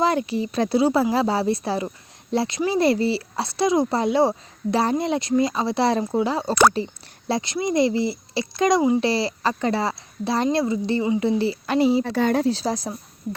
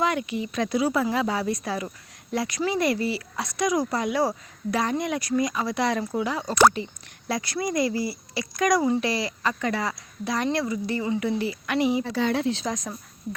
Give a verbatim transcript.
వారికి ప్రతిరూపంగా భావిస్తారు. లక్ష్మీదేవి అష్టరూపాల్లో ధాన్యలక్ష్మి అవతారం కూడా ఒకటి. లక్ష్మీదేవి ఎక్కడ ఉంటే అక్కడ ధాన్య వృద్ధి ఉంటుంది అని ప్రగాఢ విశ్వాసం.